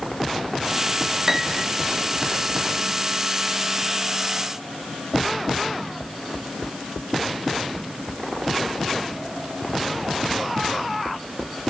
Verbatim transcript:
(no speech)